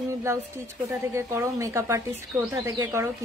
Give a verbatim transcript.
তুমি blouse stitch কোথা থেকে করো, মেকআপ আর্টিস্ট কোথা থেকে করো,